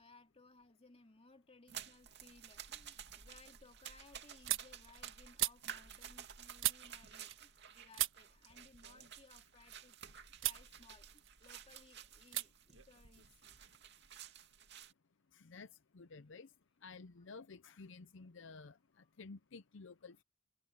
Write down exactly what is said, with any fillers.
Tokayato has a more traditional feel, while Tokayato is a version of modern culinary karate and not the afraid to try small local eateries. That's good advice. I love experiencing the authentic local